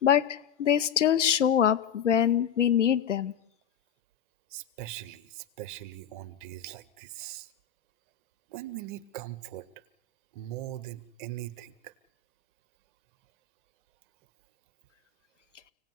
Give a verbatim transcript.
but they still show up when we need them. Especially, especially on days like this, when we need comfort more than anything.